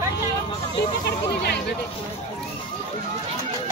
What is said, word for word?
पकड़ के ले जाएंगे।